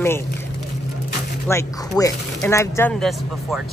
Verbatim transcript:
make, like quick. And I've done this before too.